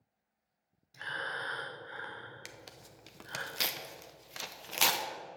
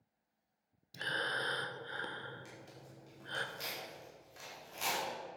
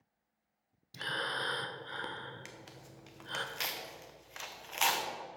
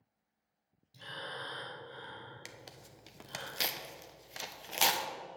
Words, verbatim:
(no speech)